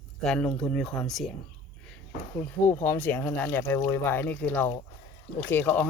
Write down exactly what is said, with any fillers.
การลงทุนมีความเสี่ยงคุณผู้พร้อมเสี่ยงเท่านั้นอย่าไปโวยวายนี่คือเราโอเคเขาเอา